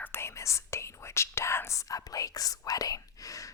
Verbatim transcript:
her famous Teen Witch dance at Blake's wedding.